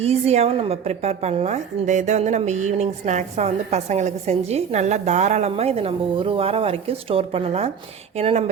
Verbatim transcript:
ஈஸியாகவும் நம்ம ப்ரிப்பேர் பண்ணலாம். இந்த இதை வந்து நம்ம ஈவினிங் ஸ்நாக்ஸாக வந்து பசங்களுக்கு செஞ்சு நல்லா தாராளமாக இதை நம்ம ஒரு வாரம் வரைக்கும் ஸ்டோர் பண்ணலாம். ஏன்னா நம்ம